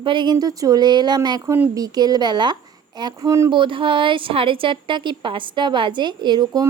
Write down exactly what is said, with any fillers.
এবারে কিন্তু চলে এলাম এখন বিকেলবেলা। এখন বোধহয় সাড়ে চারটা কি পাঁচটা বাজে এরকম